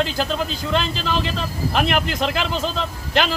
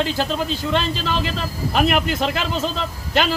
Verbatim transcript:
छत्रपती शिवरायांचे नाव घेतात आणि आपली सरकार बसवतात. त्यानंतर